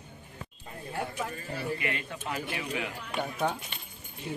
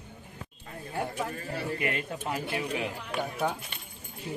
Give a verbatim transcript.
केळीचा पान ठेव काका